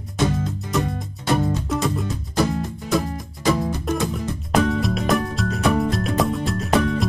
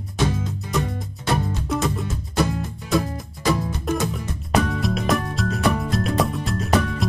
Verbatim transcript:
(no speech)